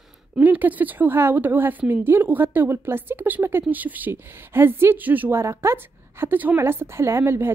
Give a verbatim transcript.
منين كتفتحوها وضعوها في منديل وغطيوه بالبلاستيك باش ما كتنشفش. هزيت جوج ورقات حطيتهم على سطح العمل بهذا